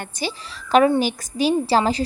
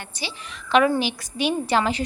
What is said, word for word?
আছে, কারণ নেক্সট দিন জামাই